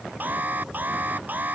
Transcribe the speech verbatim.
(no speech)